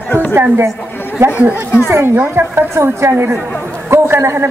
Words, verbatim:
分間で約にせんよんひゃく発を打ち上げる豪華な花火